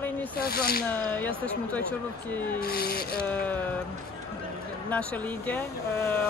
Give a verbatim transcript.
Kolejny sezon jesteśmy u tej czołówki naszej ligi.